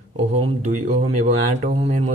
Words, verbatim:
ohm, দুই ohm এবং আট ওহমের